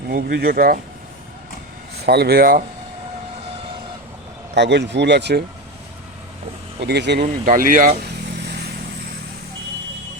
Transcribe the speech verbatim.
মুগরিজোটা, salvia, কাগজ ফুল আছে। ওদিকে চলুন, ডালিয়া,